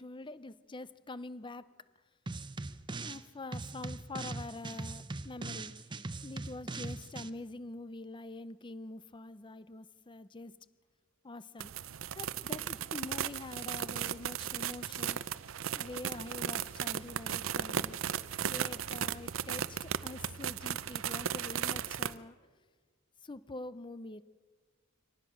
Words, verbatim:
It is just coming back uh, for, from for our uh, memory. It was just amazing movie, Lion King, Mufasa. It was uh, just awesome. But that movie had a very much emotion. Way ahead of childhood, I would say. It, uh, it touched us so deeply. It was a very much uh, superb movie.